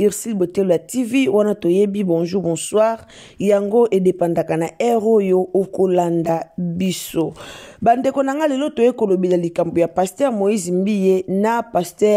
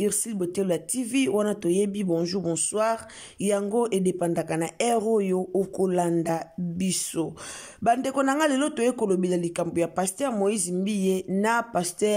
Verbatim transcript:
Merci Botel la T V wana toyebi bonjour bonsoir yango edepandaka na eroyo okolanda biso bande konanga lelo toye kolobela likambo ya Pasteur Moïse Mbiye na Pasteur